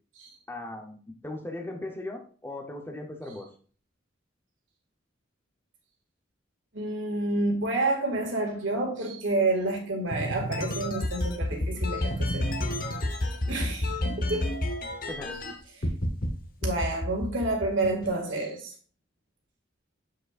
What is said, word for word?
Ah, ¿te gustaría que empiece yo o te gustaría empezar vos? Mm, voy a comenzar yo porque las que me aparecen están súper difíciles de hacer. Vaya, vamos con la primera entonces.